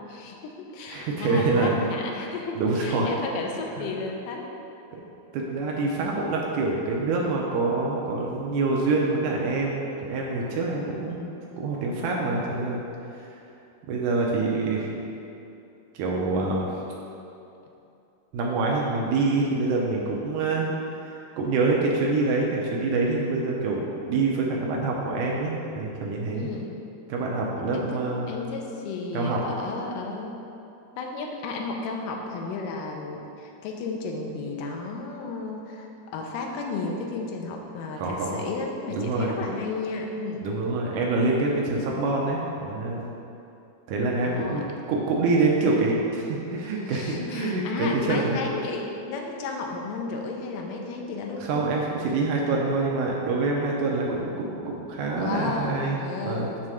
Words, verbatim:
Thế nên là đúng rồi. Em có cảm xúc gì về Pháp? Thực ra thì Pháp cũng là kiểu cái nước mà có có nhiều duyên với cả em. Em hồi trước em cũng cũng học tiếng Pháp mà, thế là bây giờ thì kiểu ờ, năm ngoái thì mình đi thì bây giờ mình cũng ờ, cũng nhớ đến cái chuyến đi đấy. Cái chuyến đi đấy thì bây giờ kiểu đi với cả các bạn học của em ấy, đấy, kiểu như thế. Ừ. Các bạn học ở lớp Em thích ờ, em thích cao gì học. ở ở Pháp nhất? À, em học cao học hình như là cái chương trình gì đó. Ở Pháp có nhiều cái chương trình học à, có thạc sĩ có lắm mà chị đúng thấy rồi, rất là hay nha. Ừ. đúng đúng rồi, em là liên kết với trường Sorbonne đấy. Thế là em cũng À, cũng cũng đi đến kiểu cái cái cái cái à mấy trường. tháng chị? Nó cho học một năm rưỡi hay là mấy tháng gì đó đúng không? Không, em chỉ đi hai tuần thôi, nhưng mà đối với em hai tuần là cũng cũng cũng khá là Wow, hay. Vâng. ồ.